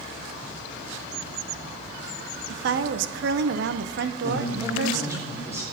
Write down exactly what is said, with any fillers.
The fire was curling around the front door. It hurts me.